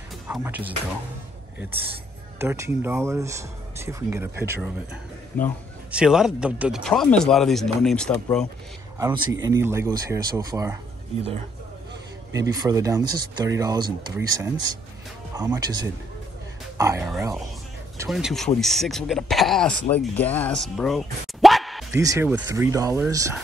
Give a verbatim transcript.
How much is it though? It's thirteen dollars. See if we can get a picture of it. No? See, a lot of, the, the, the problem is a lot of these no-name stuff, bro. I don't see any Legos here so far either. Maybe further down. This is thirty dollars and three cents. How much is it I R L? twenty-two forty-six. We're gonna pass like gas, bro. What? These here were three dollars.